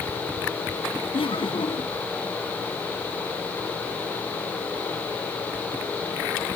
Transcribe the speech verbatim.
(no speech)